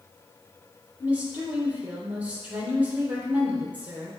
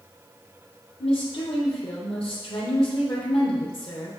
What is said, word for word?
Mister Wingfield most strenuously recommended it, sir.